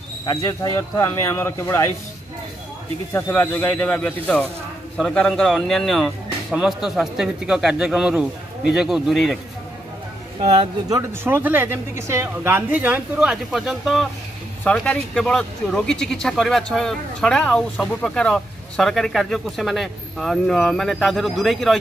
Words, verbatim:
କାର୍ଯ୍ୟସ୍ଥାयୀ अर्थ आम आमर केवल आयुष चिकित्सा सेवा जोगाई देवा व्यतीत सरकार अन्यान्य समस्त स्वास्थ्य भित्तिक कार्यक्रम निजक दूरे रखी जो शुणुले जमीक से गांधी जयंती रू आज पर्यंत सरकारी केवल रोगी चिकित्सा करने छड़ा आ सब प्रकार सरकारी कार्य को से माने माने दूरे की